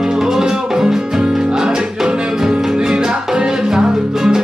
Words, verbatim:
(no speech)